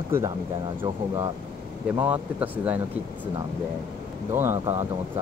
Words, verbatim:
悪だみたいな情報が出回ってた取材のキッズなんで、どうなのかなと思ってた